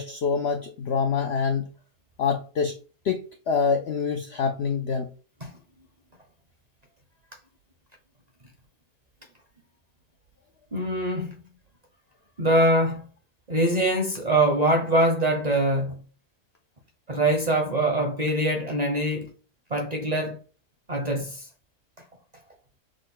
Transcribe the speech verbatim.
so much drama and artistic uh, news happening then. Mm, the reasons uh, what was that uh, rise of uh, a period and any particular others.